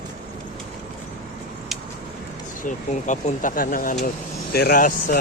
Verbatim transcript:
So kung papunta ka ng ano, terasa